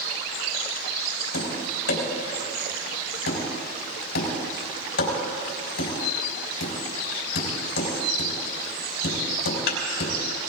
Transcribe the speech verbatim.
(no speech)